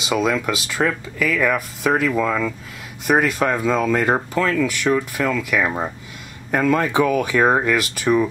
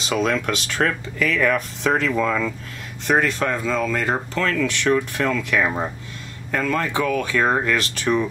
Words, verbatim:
Olympus Trip A F thirty-one thirty-five millimeter point and shoot film camera, and my goal here is to